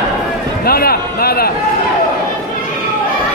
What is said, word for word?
Nada, nada.